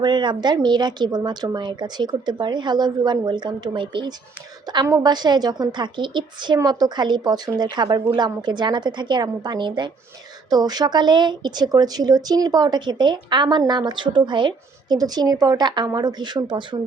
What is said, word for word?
খাবারের আবদার মেয়েরা কেবলমাত্র মায়ের কাছেই করতে পারে। Hello everyone, welcome to my page. তো আম্মুর বাসায় যখন থাকি ইচ্ছে মতো খালি পছন্দের খাবারগুলো আম্মুকে জানাতে থাকি আর আম্মু বানিয়ে দেয়। তো সকালে ইচ্ছে করেছিল চিনির পরোটা খেতে, আমার না আমার ছোটো ভাইয়ের, কিন্তু চিনির পরোটা আমারও ভীষণ পছন্দ।